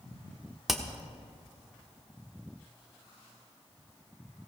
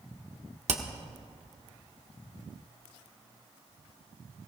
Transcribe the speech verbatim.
(no speech)